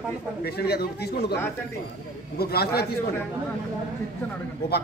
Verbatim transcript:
Patient గారు తీసుకోండి, ఇంకో గ్లాస్ తీసుకోండి.